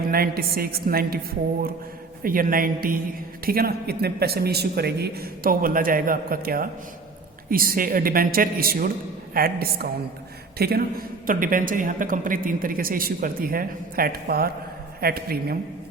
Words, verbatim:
Ninety six ninety four या ninety, ठीक है ना, इतने पैसे में इश्यू करेगी तो बोला जाएगा आपका क्या, इससे डिबेंचर इश्यूड एट डिस्काउंट, ठीक है ना। तो डिबेंचर यहाँ पे कंपनी तीन तरीके से इश्यू करती है, एट पार, एट प्रीमियम